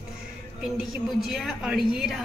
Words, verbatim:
भिंडी की भुजिया और ये रहा